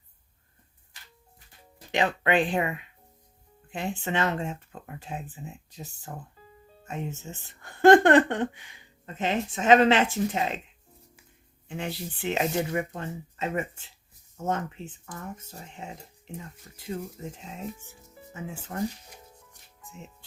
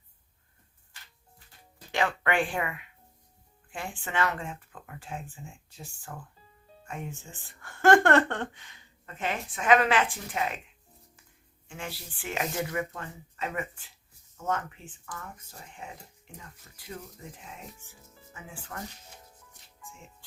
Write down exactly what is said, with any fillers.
Yep, right here. Okay, so now I'm going to have to put more tags in it, just so I use this. Okay, so I have a matching tag. And as you can see, I did rip one. I ripped a long piece off, so I had enough for two of the tags on this one. See,